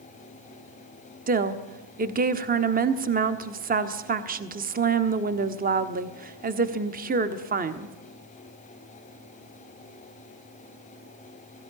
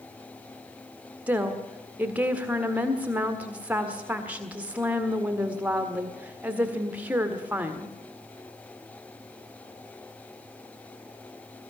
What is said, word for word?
Still, it gave her an immense amount of satisfaction to slam the windows loudly, as if in pure defiance.